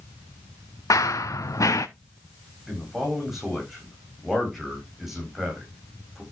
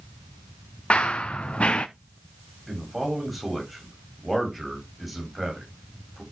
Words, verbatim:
In the following selection, larger is emphatic.